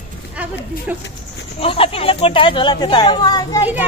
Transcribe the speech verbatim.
अब तिमीलाई कोटायो होला त्यो त